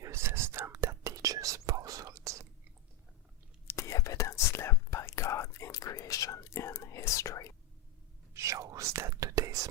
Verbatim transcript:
new system that teaches falsehoods. The evidence left by God in creation and history shows that today's